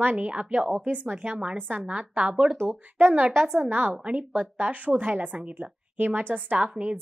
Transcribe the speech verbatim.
माने आपल्या ऑफिसमधल्या माणसांना ताबडतोब त्या नटाचं नाव आणि पत्ता शोधायला सांगितलं. हेमाच्या स्टाफने